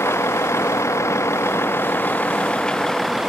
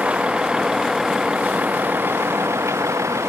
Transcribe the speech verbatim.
(no speech)